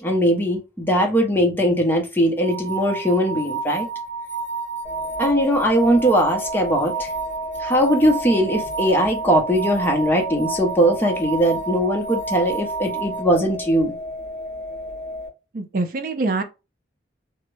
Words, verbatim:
And maybe that would make the internet feel a little more human being, right? And you know, I want to ask about how would you feel if A I copied your handwriting so perfectly that no one could tell if it, it wasn't you? Definitely,